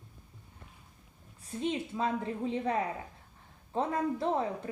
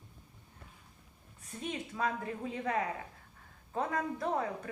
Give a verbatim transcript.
Свіфт, мандри Гулівера, Конан Дойл,